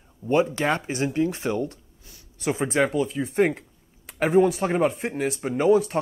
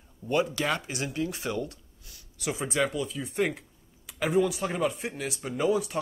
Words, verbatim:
what gap isn't being filled. So for example, if you think everyone's talking about fitness, but no one's talking